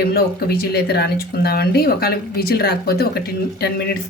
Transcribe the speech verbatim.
టైంలో ఒక్క విజిల్ అయితే రానిచ్చుకుందామండి. ఒకవేళ విజిల్ రాకపోతే ఒక టెన్ టెన్ మినిట్స్